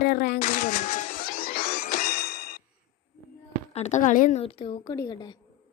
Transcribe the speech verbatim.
Character റാങ്കും കുറഞ്ഞു. അടുത്ത കളി ഒന്ന് ഒരു തോക്കടിക്കട്ടെ.